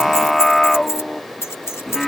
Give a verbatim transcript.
(no speech)